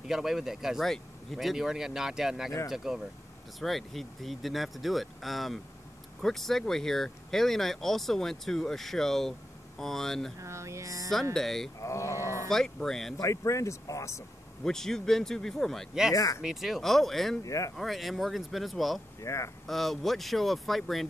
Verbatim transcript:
he got away with it because right. Randy did. Orton got knocked out and that yeah. guy took over. That's right. He he didn't have to do it. Um, quick segue here. Haley and I also went to a show on oh, yeah. Sunday. Oh. Fight Brand. Fight Brand is awesome. Which you've been to before, Mike. Yes, yeah. me too. Oh, and yeah. all right, and Morgan's been as well. Yeah. Uh, what show of Fight Brand